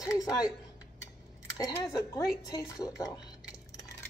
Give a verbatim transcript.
tastes like, it has a great taste to it though.